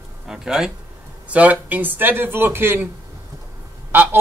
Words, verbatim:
Okay, so instead of looking at